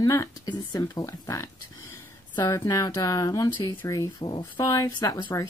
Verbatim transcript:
And that is as simple as that. So I've now done one, two, three, four, five. So that was row